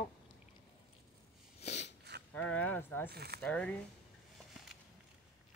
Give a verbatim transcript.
Alright, it's nice and sturdy.